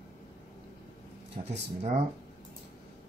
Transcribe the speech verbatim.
자, 됐습니다.